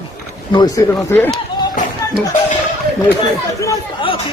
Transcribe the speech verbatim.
No, it's sitting on there. No, no, it's